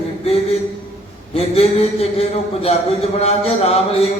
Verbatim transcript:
ਹਿੰਦੀ ਦੀ ਹਿੰਦੀ ਦੀ ਚਿੱਠੀ ਨੂੰ ਪੰਜਾਬੀ 'ਚ ਬਣਾ ਕੇ ਰਾਮ ਲੀਗ